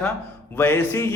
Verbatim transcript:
वयसी